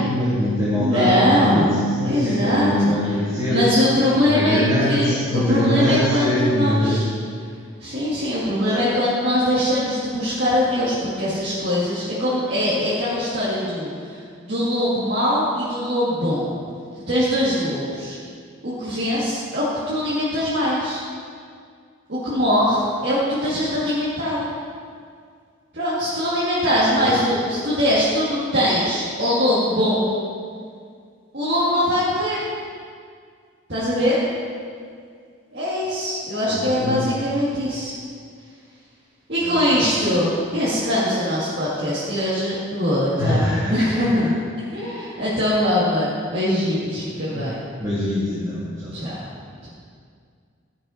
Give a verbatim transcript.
É, exato. Mas o problema é que o problema é quando nós. Sim, sim, o problema é quando nós deixamos de buscar a Deus, porque essas coisas é como é, é aquela história do, do lobo mau e do lobo bom. Tu tens dois lobos. O que vence é o que tu alimentas mais. O que morre é o que tu deixas de alimentar. Pronto, se tu alimentares mais o, se tu deres tudo o que tens ao lobo bom, o lobo não vai morrer. Estás a ver? É isso. Eu acho que é basicamente isso. E com isto, encerramos o nosso podcast de hoje. Boa tarde. Então vá, mano. Beijinhos. Fica bem. Beijinhos, então. Tchau. Tchau.